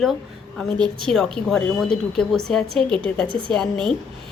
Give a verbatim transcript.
আমি দেখছি রকি ঘরের মধ্যে ঢুকে বসে আছে, গেটের কাছে সে আর নেই।